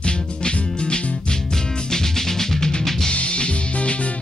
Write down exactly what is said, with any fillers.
(no speech)